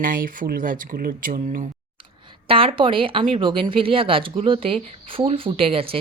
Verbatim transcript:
না এই ফুল গাছগুলোর জন্য। তারপরে আমি বোগেনভেলিয়া গাছগুলোতে ফুল ফুটে গেছে।